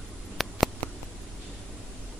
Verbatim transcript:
(no speech)